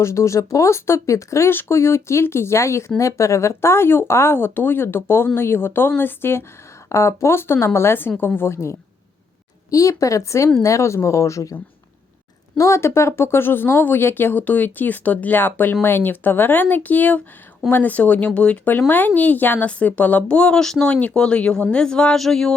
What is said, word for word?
Дуже просто, під кришкою, тільки я їх не перевертаю, а готую до повної готовності просто на малесенькому вогні. І перед цим не розморожую. Ну а тепер покажу знову, як я готую тісто для пельменів та вареників. У мене сьогодні будуть пельмені, я насипала борошно, ніколи його не зважую.